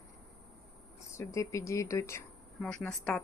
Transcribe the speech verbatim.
Сюди підійдуть, можна стати